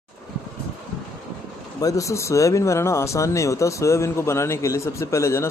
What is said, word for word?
भाई दोस्तों सोयाबीन बनाना आसान नहीं होता। सोयाबीन को बनाने के लिए सबसे पहले जो है ना